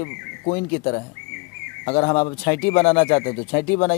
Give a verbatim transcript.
Coin की तरह है। अगर हम अब छैटी बनाना चाहते हैं तो छैटी बनाइए।